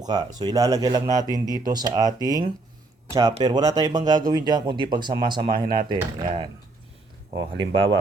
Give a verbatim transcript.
So ilalagay lang natin dito sa ating chopper. Wala tayong ibang gagawin dyan kundi pagsama-samahin natin. Yan. O halimbawa,